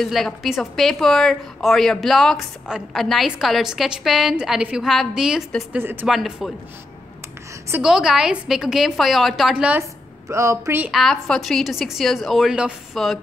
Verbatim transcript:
is like a piece of paper or your blocks, a, a nice colored sketch pen, and if you have these, this, this it's wonderful. So go guys, make a game for your toddlers, uh, pre-app for three to six years old of uh,